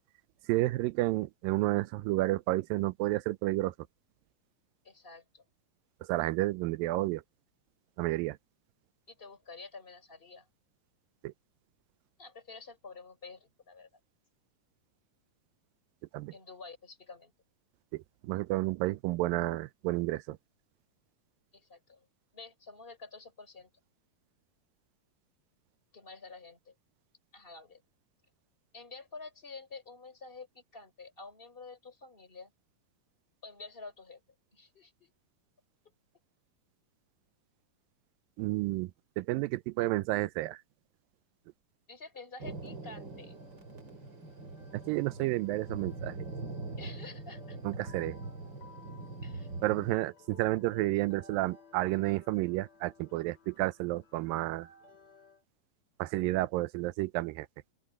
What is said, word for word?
Si eres rica en, en uno de esos lugares o países, no podría ser peligroso. Exacto. O sea, la gente tendría odio, la mayoría. Y te buscaría, te amenazaría. Sí. Ah, prefiero ser pobre en un país rico, la verdad. Yo también. En Dubái específicamente. Sí, más que todo en un país con buena, buen ingreso. Exacto. Ve, somos del catorce por ciento. Qué mal está la gente. Ajá, Gabriel. Enviar por accidente un mensaje picante a un miembro de tu familia o enviárselo a tu jefe. Mm, depende qué tipo de mensaje sea. Dice mensaje picante. Es que yo no soy de enviar esos mensajes. Nunca seré. Pero sinceramente preferiría enviárselo a alguien de mi familia, a quien podría explicárselo con más facilidad, por decirlo así, que a mi jefe.